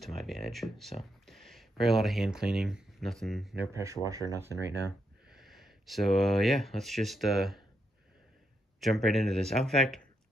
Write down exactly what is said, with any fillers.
to my advantage. So probably a lot of hand cleaning, nothing, no pressure washer, nothing right now. So uh, yeah, let's just uh, jump right into this. In fact,